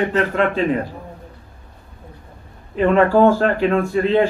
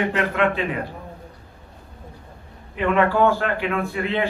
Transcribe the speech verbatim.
per trattenere. È una cosa che non si riesce